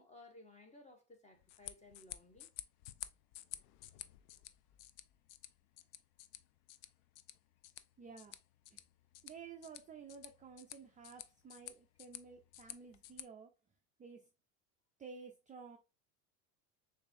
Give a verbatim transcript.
a reminder of the sacrifice and longing. Yeah, there is also, you know, the constant half smile family families here. They stay strong